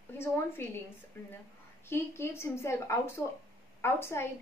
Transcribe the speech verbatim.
his own feelings. He keeps himself out so outside